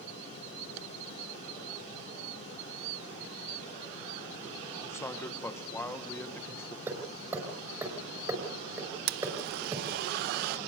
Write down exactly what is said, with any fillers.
Saga clutched wildly into control.